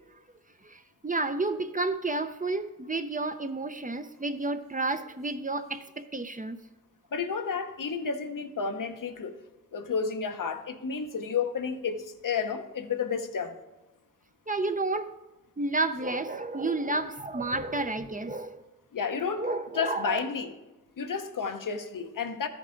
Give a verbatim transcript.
Yeah, you become careful with your emotions, with your trust, with your expectations. But you know that healing doesn't mean permanently clo- uh, closing your heart. It means reopening its, uh, you know, it with a wisdom. Yeah, you don't love less, you love smarter, I guess. Yeah, you don't trust blindly. You trust consciously, and that